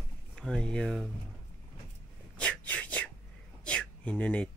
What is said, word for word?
Ayo. Ini nih